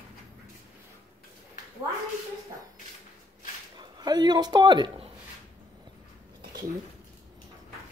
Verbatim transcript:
Why did you stop? How you gonna start it? The key.